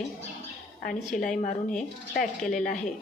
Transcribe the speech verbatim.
आणि शिलाई मारून हे पॅक केलेलं आहे।